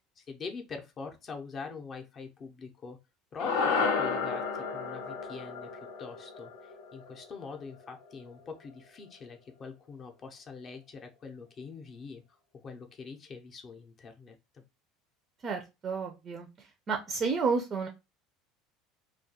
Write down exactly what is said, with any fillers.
Se devi per forza usare un wifi pubblico, prova a collegarti con una V P N piuttosto. In questo modo, infatti, è un po' più difficile che qualcuno possa leggere quello che invii o quello che ricevi su internet. Certo, ovvio. Ma se io uso un